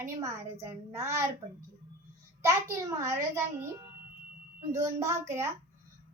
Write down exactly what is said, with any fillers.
आणि महाराजांना अर्पण केले. त्यातील महाराजांनी दोन भाकऱ्या